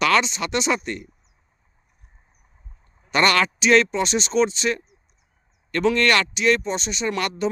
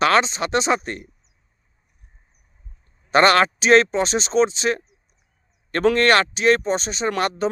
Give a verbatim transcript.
তার সাথে সাথে তারা আরটিআই প্রসেস করছে এবং এই আরটিআই প্রসেসের মাধ্যমে